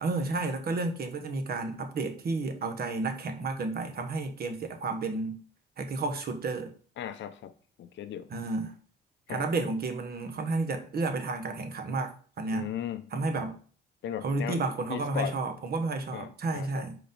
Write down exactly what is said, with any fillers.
เออใช่แล้วก็เรื่องเกมก็จะมีการอัปเดตที่เอาใจนักแข่งมากเกินไปทำให้เกมเสียความเป็น tactical shooter อ่าครับครับผมเก็ตอยู่อ่าการอัปเดตของเกมมันค่อนข้างที่จะเอื้อไปทางการแข่งขันมากอันเนี้อืยมทำให้แบบเป็นแบบแนวคอมมูนิตี้บางคนอีเขาก็ไม่ค่อยสปอร์ตชอบผมก็ไม่ค่อยชอ่าอบใช่ใช่